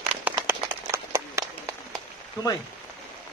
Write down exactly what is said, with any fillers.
Tua mãe,